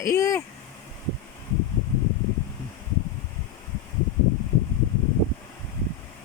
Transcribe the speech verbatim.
Eh.